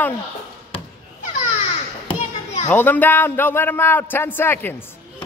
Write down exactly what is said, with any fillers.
Hold them down. Don't let them out. ten seconds.